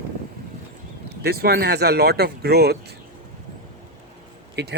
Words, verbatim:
This one has a lot of growth. It